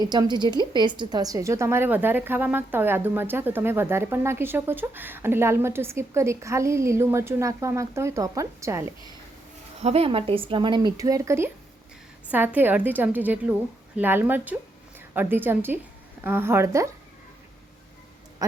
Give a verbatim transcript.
ચમચી જેટલી પેસ્ટ થશે. જો તમારે વધારે ખાવા માંગતા હોય આદુ મરચાં તો તમે વધારે પણ નાખી શકો છો, અને લાલ મરચું સ્કીપ કરી ખાલી લીલું મરચું નાખવા માંગતા હોય તો પણ ચાલે. હવે આમાં ટેસ્ટ પ્રમાણે મીઠું એડ કરીએ, સાથે અડધી ચમચી જેટલું લાલ મરચું, અડધી ચમચી હળદર